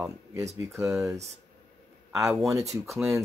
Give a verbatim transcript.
is because I wanted to cleanse